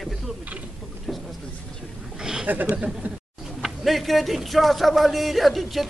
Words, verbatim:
Necredincioasa Valeria, din ce